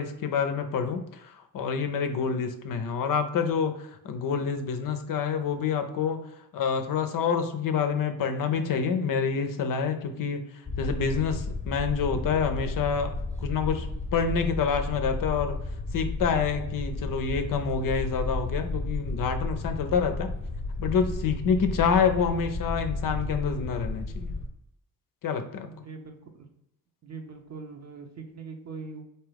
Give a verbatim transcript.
इसके बारे में पढूं और ये मेरे गोल लिस्ट में है। और आपका जो गोल लिस्ट बिजनेस का है वो भी आपको थोड़ा सा और उसके बारे में पढ़ना भी चाहिए, मेरी ये सलाह है। क्योंकि जैसे बिजनेसमैन जो होता है हमेशा कुछ ना कुछ पढ़ने की तलाश में रहता है और सीखता है कि चलो ये कम हो गया, ये ज़्यादा हो गया, क्योंकि घाटा नुकसान चलता रहता है। बट जो सीखने की चाह है वो हमेशा इंसान के अंदर जिंदा रहना चाहिए। क्या लगता है आपको? जी बिल्कुल, जी बिल्कुल, सीखने की कोई